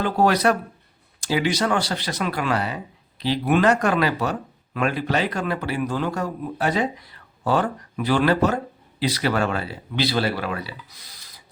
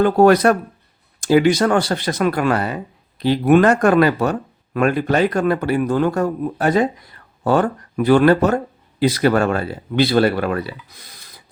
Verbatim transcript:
लोग को ऐसा एडिशन और सब्सट्रैक्शन करना है कि गुना करने पर, मल्टीप्लाई करने पर इन दोनों का आ जाए और जोड़ने पर इसके बराबर आ जाए, बीच वाले के बराबर आ जाए।